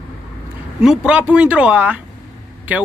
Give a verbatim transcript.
No próprio Indroar,